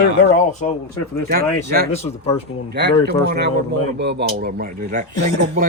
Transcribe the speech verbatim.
They're, they're all sold except for this that, nice. That, this was the first one. That's very the first one I would want above all of them right there. That single blend.